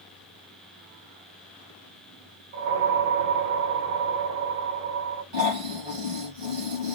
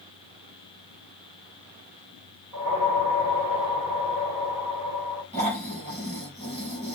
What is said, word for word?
(no speech)